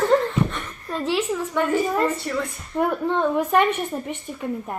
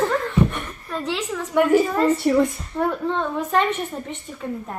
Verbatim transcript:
Надеюсь, у нас получилось. Вы, ну, вы сами сейчас напишите в комментариях.